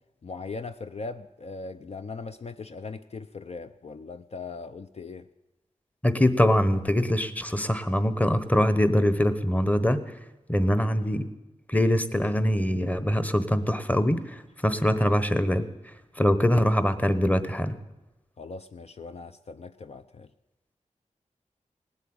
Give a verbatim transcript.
معينة في الراب؟ آه، لان انا ما سمعتش اغاني كتير في الراب، ولا انت قلت ايه؟ أكيد طبعا، أنت جيت للشخص الصح. أنا ممكن أكتر واحد يقدر يفيدك في الموضوع ده، لأن أنا عندي بلاي ليست الأغاني بهاء سلطان تحفة أوي. في نفس الوقت أنا بعشق الراب، فلو كده هروح أبعتها لك دلوقتي حالا. خلاص ماشي، وانا هستناك تبعتها لي.